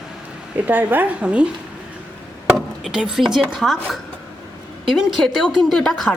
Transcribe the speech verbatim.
এটা এবার আমি এটাই ফ্রিজে থাক। ইভেন খেতেও কিন্তু এটা খারাপ